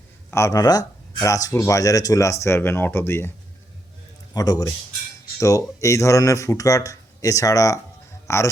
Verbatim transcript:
আপনারা রাজপুর বাজারে চলে আসতে পারবেন অটো দিয়ে, অটো করে। তো এই ধরনের ফুডকার্ট এছাড়া